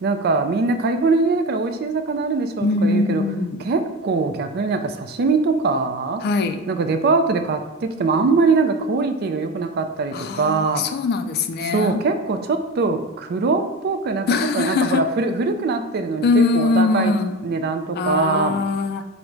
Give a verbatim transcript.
なんかみんなカリフォルニアだから美味しい魚あるんでしょとか言うけど、結構逆になんか刺身とか、はい。なんかデパートで買ってきてもあんまりなんかクオリティが良くなかったりとああ、か、そうなんですそう、ね。結構ちょっと黒っぽく、なんかちょっとなんかほら古、古くなってるのうに結構お高いーん。値段とか、ああ。